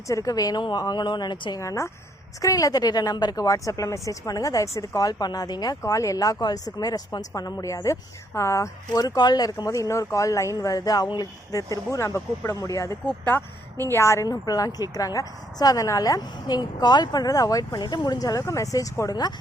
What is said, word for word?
பிடிச்சிருக்கு வேணும் வாங்கணும்னு நினச்சிங்கன்னா ஸ்க்ரீனில் தெரியுற நம்பருக்கு வாட்ஸ்அப்பில் மெசேஜ் பண்ணுங்கள். தயவுசெய்து கால் பண்ணாதீங்க. கால் எல்லா கால்ஸுக்குமே ரெஸ்பான்ஸ் பண்ண முடியாது. ஒரு காலில் இருக்கும்போது இன்னொரு கால் லைன் வருது, அவங்களுக்கு திரும்ப நம்ம கூப்பிட முடியாது. கூப்பிட்டா நீங்கள் யாருன்னு இப்படிலாம் கேட்குறாங்க. ஸோ அதனால் நீங்கள் கால் பண்ணுறதை அவாய்ட் பண்ணிவிட்டு முடிஞ்ச அளவுக்கு மெசேஜ் கொடுங்க.